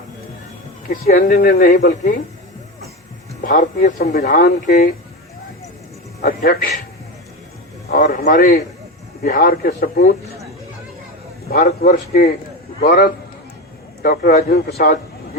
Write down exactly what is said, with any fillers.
किसी अन्य ने नहीं बल्कि भारतीय संविधान के अध्यक्ष और हमारे बिहार के सपूत, भारतवर्ष के गौरव डॉक्टर राजेंद्र प्रसाद